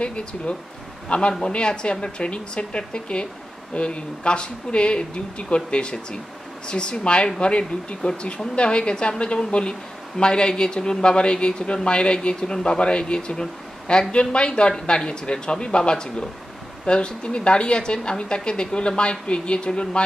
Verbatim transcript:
হয়ে গেছিল। আমার মনে আছে আমরা ট্রেনিং সেন্টার থেকে কাশীপুরে ডিউটি করতে এসেছি, শ্রী শ্রী মায়ের ঘরে ডিউটি করছি, সন্ধ্যা হয়ে গেছে। আমরা যেমন বলি মায়েরা এগিয়ে চলুন, বাবারা এগিয়ে চলুন, মায়েরা এগিয়ে চলুন, বাবারা এগিয়ে চলুন। একজন মাই দাঁড়িয়েছিলেন, সবই বাবা ছিল। তা তিনি দাঁড়িয়ে আছেন, আমি তাকে দেখে বললাম মা একটু এগিয়ে চলুন, মা